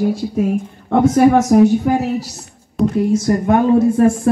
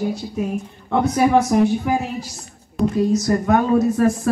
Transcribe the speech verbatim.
A gente tem observações diferentes, porque isso é valorização